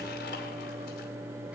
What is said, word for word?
(no speech)